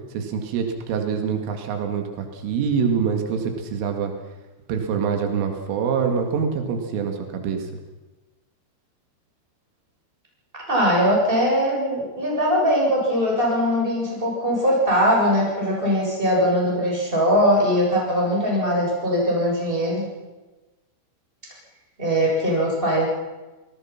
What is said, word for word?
Você sentia tipo, que às vezes não encaixava muito com aquilo, mas que você precisava performar de alguma forma? Como que acontecia na sua cabeça? Ah, eu até lidava bem com aquilo. Eu estava num ambiente um pouco confortável, né? Porque eu já conhecia a dona do brechó e eu estava muito animada de poder ter o meu dinheiro, é, porque meus pais